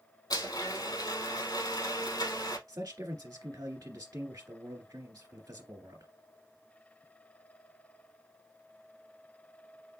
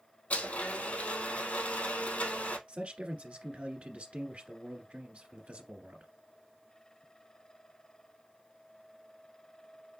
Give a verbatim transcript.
Such differences compel you to distinguish the world of dreams from the physical world.